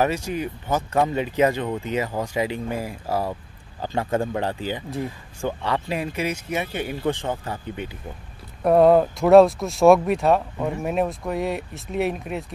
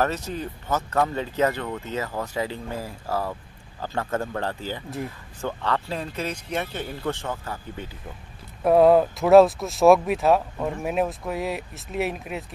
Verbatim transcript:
भावेश जी, बहुत कम लड़कियां जो होती है हॉर्स राइडिंग में आ, अपना कदम बढ़ाती है जी। सो so, आपने इनकरेज किया कि इनको शौक था आपकी बेटी को? आ, थोड़ा उसको शौक भी था और मैंने उसको ये इसलिए इनकरेज